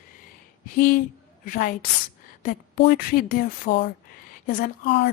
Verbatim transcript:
He writes that poetry, therefore, is an art